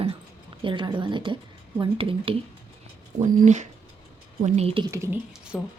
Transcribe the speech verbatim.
ಎರಡು ಲಾಡು ಬಂದೈತೆ one twenty one one ಏಯ್ಟಿಗೆ ಇಟ್ಟಿದ್ದೀನಿ. ಸೊ